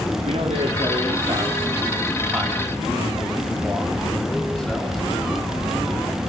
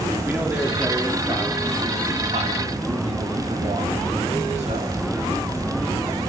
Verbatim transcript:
You know, there's those that type of water themselves.